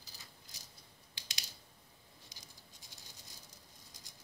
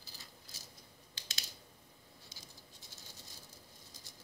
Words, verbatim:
(no speech)